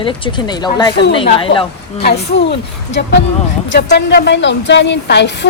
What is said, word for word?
electric ในเราไล่กันในไงเราไต้ฝุ่นญี่ปุ่นญี่ปุ่นเราไม่หนุ่มจานินไต้ฝุ่น